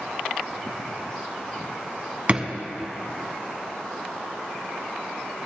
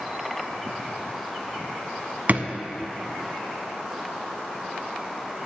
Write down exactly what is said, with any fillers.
(no speech)